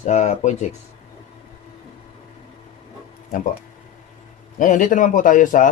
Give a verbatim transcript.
sa zero point six. Yan po. Ngayon, dito naman po tayo sa